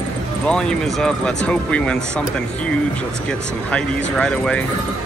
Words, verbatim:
Volume is up. Let's hope we win something huge. Let's get some Heidi's right away.